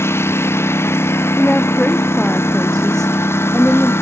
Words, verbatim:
We have great fireplaces, and in the